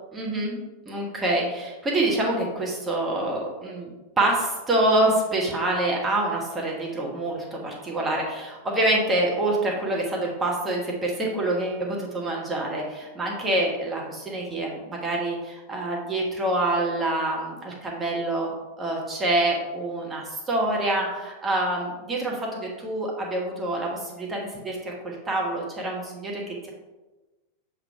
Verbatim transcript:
Mh-mh. Okay. Quindi diciamo che questo, mhmm, pasto speciale ha una storia dietro molto particolare. Ovviamente oltre a quello che è stato il pasto in sé per sé, quello che hai potuto mangiare, ma anche la questione che magari, uhm, dietro alla al cammello, uhm, c'è una storia, uhm, dietro al fatto che tu abbia avuto la possibilità di sederti a quel tavolo, c'era un signore che ti ha